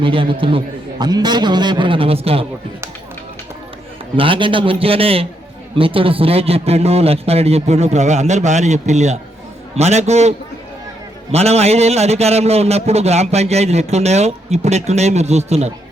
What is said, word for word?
Media మిత్రులు అందరికీ హృదయపూర్వక నమస్కారం. నాకంటే మంచిగానే మిత్రుడు సురేష్ చెప్పిండు, లక్ష్మారెడ్డి చెప్పిండు, ప్రభా అందరు బాగానే చెప్పిండు. మనకు మనం ఐదేళ్ళు అధికారంలో ఉన్నప్పుడు గ్రామ పంచాయతీలు ఎట్లున్నాయో ఇప్పుడు ఎట్లున్నాయో మీరు చూస్తున్నారు.